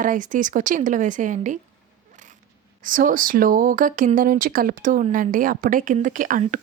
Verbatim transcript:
Rice తీసుకొచ్చి ఇందులో వేసేయండి. సో స్లోగా కింద నుంచి కలుపుతూ ఉండండి, అప్పుడే కిందకి అంటు